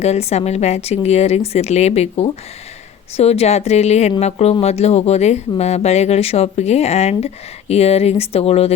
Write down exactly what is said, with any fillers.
Girls ಆಮೇಲೆ matching earrings ಇರಲೇಬೇಕು. So ಜಾತ್ರೆಯಲ್ಲಿ ಹೆಣ್ಮಕ್ಳು ಮೊದಲು ಹೋಗೋದೆ ಮ ಬಳೆಗಳ ಶಾಪಿಗೆ ಆ್ಯಂಡ್ ಇಯರಿಂಗ್ಸ್ ತೊಗೊಳೋದಕ್ಕೆ.